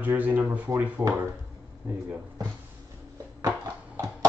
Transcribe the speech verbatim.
Jersey number forty-four. There you go.